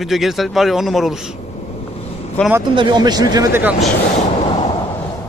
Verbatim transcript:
Video gelirse var ya on numara olur. Konum attım da bir on beş yirmi kilometre kalmış.